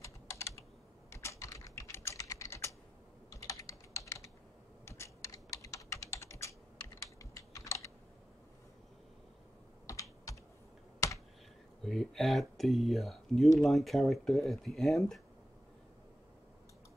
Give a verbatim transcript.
We add the uh, new line character at the end.